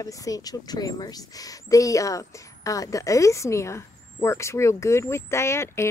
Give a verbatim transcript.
have essential tremors. The, uh, uh, the usnea works real good with that. And